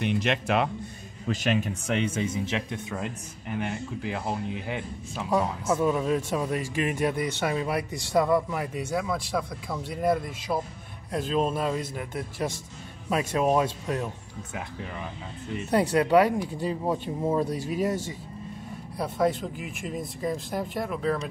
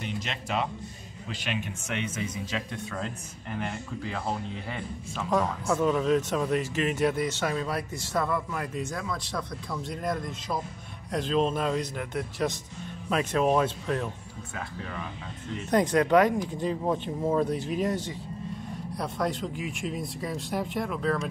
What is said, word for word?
the injector, which then can seize these injector threads, and then it could be a whole new head sometimes. I, I thought I've heard some of these goons out there saying we make this stuff up, mate. There's that much stuff that comes in and out of this shop, as we all know, isn't it, that just makes our eyes peel. Exactly right, that's it. Thanks there, Baden. You can do watching more of these videos, our Facebook, YouTube, Instagram, Snapchat, or bear them